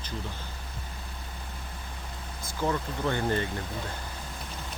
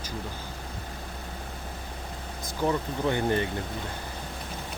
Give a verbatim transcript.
Чудо. Скоро тут дороги ніяк не буде.